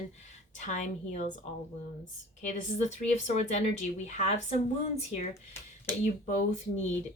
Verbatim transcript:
Time heals all wounds. Okay, this is the Three of Swords energy. We have some wounds here that you both need